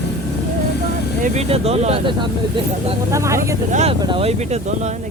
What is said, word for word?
এই বিটে দোনো আছে সামনে দেখা ওটা মারি গেছে রে বেটা ওই বিটে দোনো হয় না